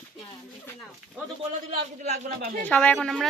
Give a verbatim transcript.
সবাই এখন আমরা